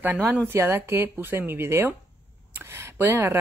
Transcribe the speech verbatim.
no anunciada que puse en mi video. Pueden agarrar